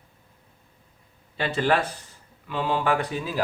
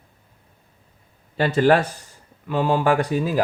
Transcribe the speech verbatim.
Yang jelas mau mempa kesini nggak